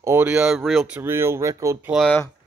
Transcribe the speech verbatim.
audio reel-to-reel record player.